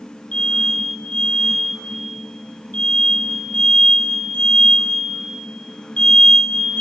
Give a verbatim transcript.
(no speech)